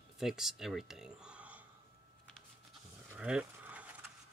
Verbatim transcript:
fix everything. All right.